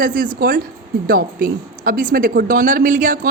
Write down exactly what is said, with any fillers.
This is called doping. अब इसमें देखो डोनर मिल गया,